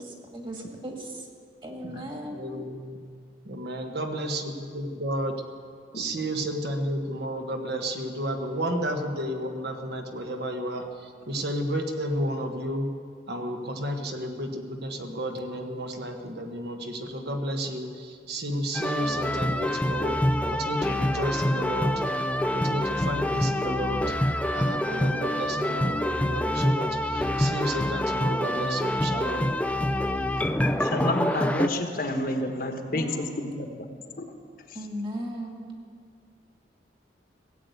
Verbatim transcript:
in His face. Amen. Amen. God bless you, God. See you same time tomorrow. God bless you. Do have a wonderful day, wonderful night, wherever you are. We celebrate every one of you, and we will continue to celebrate the goodness of God in everyone's life in the name of Jesus. So God bless you. See you, see you same time tomorrow. Continue to rejoice in the Lord. Continue to find peace in the Lord. And God bless you. So much. See you same time tomorrow. God bless you. Shalom. Shalom. Worship family. The black big sister.